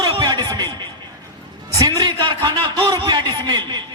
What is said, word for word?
रुपया डिसमिल, सिंदरी कारखाना दो रुपया डिसमिल।